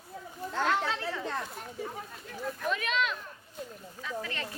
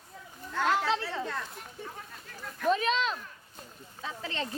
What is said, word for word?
তাড়াতাড়ি